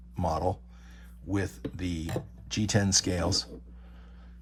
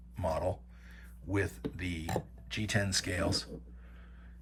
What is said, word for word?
model with the G ten scales.